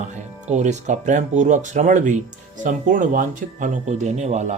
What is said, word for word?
है और इसका प्रेम पूर्वक श्रवण भी संपूर्ण वांछित फलों को देने वाला